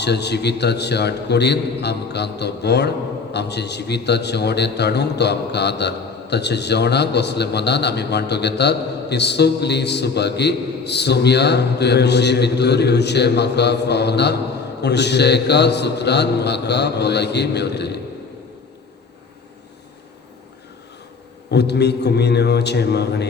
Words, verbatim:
आमच्या जिविताचे आडकोडीन आमकां तो बळ आमच्या जिविताचे ओडे ताणूंक तो आमकां आदार ताच्या जेवणाक असले मनान आमी मांडो घेतात ही सगळी सुभागी सुम्या तुवें म्हजे भितर येवचें म्हाका फावना पूण तुज्या एकाच उतरान म्हाका भलायकी मेवतली. Ut mi comunio ce magne